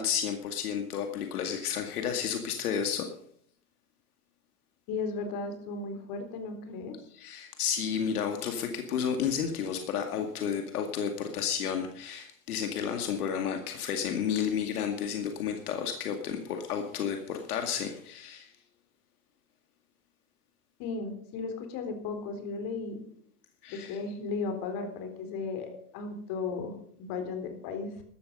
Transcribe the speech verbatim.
cien por ciento a películas extranjeras. ¿Sí supiste de esto? Y es verdad, estuvo muy fuerte, ¿no crees? Sí, mira, otro fue que puso incentivos para auto, autodeportación. Dicen que lanzó un programa que ofrece mil migrantes indocumentados que opten por autodeportarse. Sí, sí lo escuché hace poco, sí lo leí, de que le iba a pagar para que se auto vayan del país.